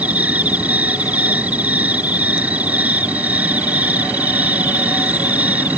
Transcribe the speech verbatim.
(no speech)